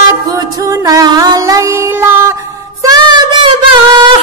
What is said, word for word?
कुछ ना लैला सब